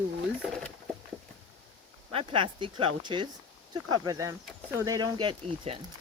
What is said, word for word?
use my plastic couches to cover them so they don't get eaten.